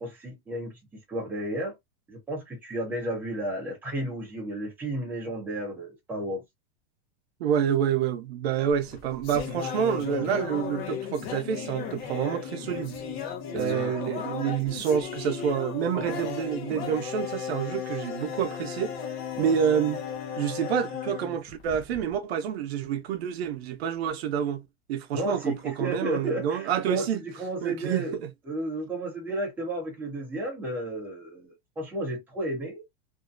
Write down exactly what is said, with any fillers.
aussi, il y a une petite histoire derrière. Je pense que tu as déjà vu la, la trilogie ou bien le film légendaire de Star Wars. Ouais, ouais, ouais. Bah ouais, c'est pas. Bah franchement, le- là, le, le top trois que t'as fait, c'est un top trois vraiment très solide. Euh, les, les licences, que ça soit. Même Red Dead Redemption, ça, c'est un jeu que j'ai beaucoup apprécié. Mais euh, je sais pas, toi, comment tu l'as fait, mais moi, par exemple, j'ai joué qu'au deuxième. J'ai pas joué à ceux d'avant. Et franchement, Moi on aussi. comprend quand même, on est dedans. Ah, toi Moi aussi, aussi? j'ai commencé, Ok. bien- euh, j'ai commencé directement avec le deuxième. euh, franchement, j'ai trop aimé.